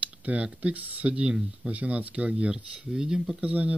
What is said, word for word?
Так, ти икс один восемнадцать килогерц. Видим показания